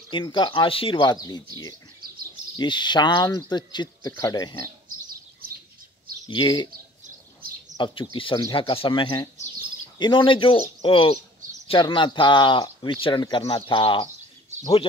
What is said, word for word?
इनका आशीर्वाद लीजिए। ये शांत चित्त खड़े हैं। ये अब चूँकि संध्या का समय है, इन्होंने जो चरना था, विचरण करना था, भोजन